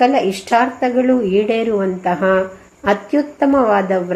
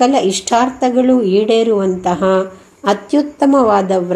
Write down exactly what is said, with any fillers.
ಸಕಲ ಇಷ್ಟಾರ್ಥಗಳು ಈಡೇರುವಂತಹ ಅತ್ಯುತ್ತಮವಾದ